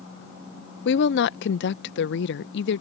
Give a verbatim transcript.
We will not conduct the reader either